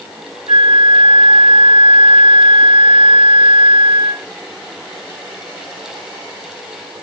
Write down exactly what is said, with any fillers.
(no speech)